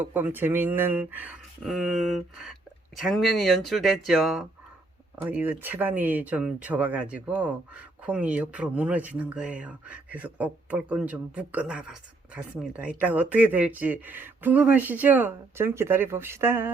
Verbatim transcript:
조금 재미있는 음, 장면이 연출됐죠. 어, 이거 채반이 좀 좁아가지고 콩이 옆으로 무너지는 거예요. 그래서 꼭 볼건 좀 묶어 놔봤습니다. 이따가 어떻게 될지 궁금하시죠? 좀 기다려 봅시다.